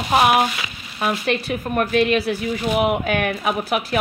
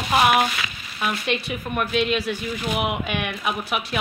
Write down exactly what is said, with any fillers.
haul. Um, stay tuned for more videos as usual, and I will talk to y'all.